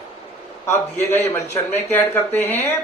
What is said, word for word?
अब दिए गए एमल्शन में क्या ऐड करते हैं,